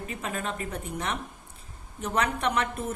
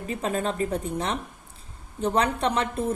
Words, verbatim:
எப்படி பண்ணனும் அப்படி பாத்தீங்கன்னா இங்க one comma two